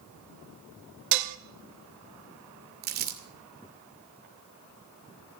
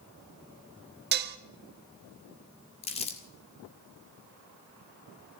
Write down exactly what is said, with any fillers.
(no speech)